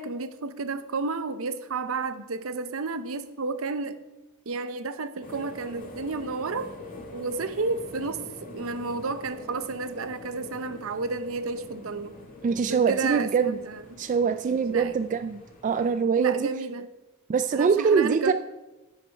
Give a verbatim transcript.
كان بيدخل كده في كوما وبيصحى بعد كذا سنة، بيصحى هو كان يعني دخل في الكوما كان الدنيا منورة، وصحي في نص ما الموضوع كان خلاص الناس بقالها كذا سنة متعودة ان هي تعيش في الضلمة. انتي عشان شوقتيني كده بجد، اسمها شوقتيني لا بجد بجد اقرا الرواية لا دي. جميلة. بس انا مش ممكن هحرقها دي لك.